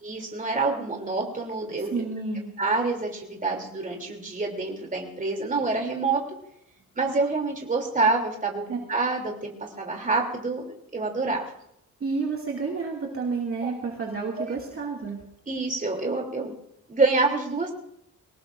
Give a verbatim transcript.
Isso, não era algo monótono, eu eu tinha Sim. várias atividades durante o dia dentro da empresa, não era remoto, mas eu realmente gostava, eu estava É. ocupada, o tempo passava rápido, eu adorava. E você ganhava também, né, pra fazer algo que gostava. Isso, eu eu eu ganhava de duas